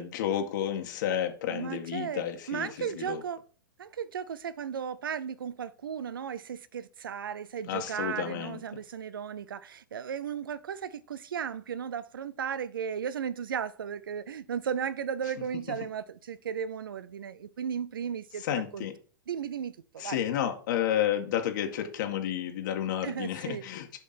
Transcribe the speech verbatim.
Il gioco in sé prende Ma vita e certo, ma si si anche il sviluppa. gioco anche il gioco sai quando parli con qualcuno, no, e sai scherzare, sai giocare, no, sei una Assolutamente. persona ironica, ehm, è un qualcosa che è così ampio, no, da affrontare che io sono entusiasta perché non so neanche da dove cominciare, ma t cercheremo un ordine. E quindi in primis io ti racconto Senti dimmi, dimmi tutto, vai. sì, no, ehm, dato che cerchiamo di di dare un ordine, Sì. c